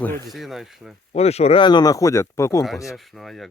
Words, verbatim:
Всі знайшли. Вони що, реально знаходять по компасу? Звісно, а як?